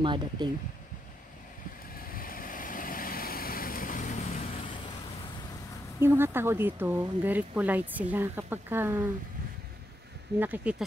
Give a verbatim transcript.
madating. Yung mga tao dito, very polite sila kapag ka nakikita